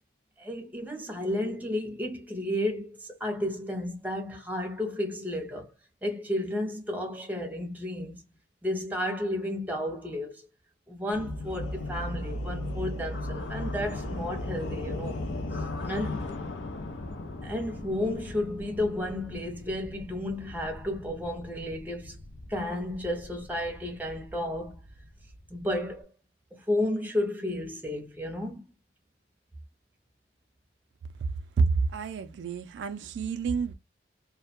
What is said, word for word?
E- even silently it creates a distance that hard to fix later. Like children stop sharing dreams, they start living doubt lives, one for the family, one for themselves, and that's not healthy, you know. And and home should be the one place where we don't have to perform. Relatives can just, society can talk, but home should feel safe, you know. I agree. And healing